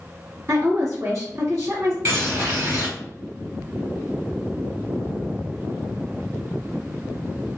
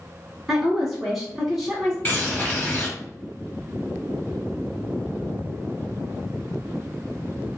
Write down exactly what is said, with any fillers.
I almost wish I could shut my...